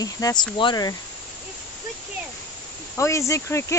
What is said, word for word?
That's water. It's cricket. Oh, is it cricket?